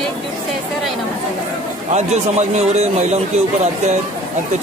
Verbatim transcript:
एकजुट से ऐसे रहना। आज जो समाज में हो रहे महिलाओं के ऊपर अत्याचार